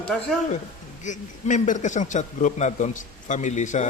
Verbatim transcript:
Tasha, member ka sa chat group naton, family sa